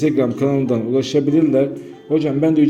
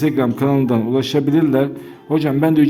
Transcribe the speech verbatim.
Instagram kanalından ulaşabilirler. Hocam ben de